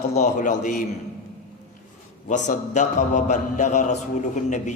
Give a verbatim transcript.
അല്ലാഹുൽ അദീം വസദ്ദഖ വബല്ലഗ റസൂലുഹു നബി